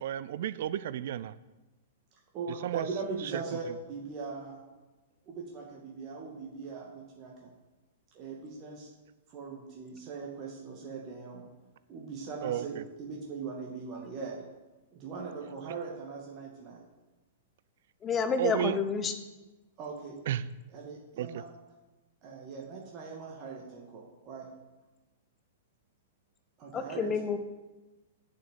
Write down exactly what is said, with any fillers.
Um, Obi Obi Kabibiana. Oh, the someone said something. Bibia, Ubetimaka Bibia, Ubibia, Ubetimaka. A business forum to say a question or say them. Ubisana said, Ubitime, you are maybe one, yeah. Do one of the Kohara and as a ninety-nine. Me, I made a contribution. Okay. Okay. Uh, yeah, ninety-nine, I'm a Harriet and Co. Why? Okay, me move.